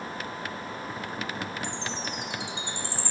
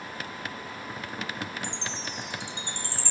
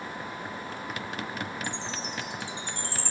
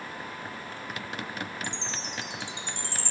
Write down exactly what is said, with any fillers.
(no speech)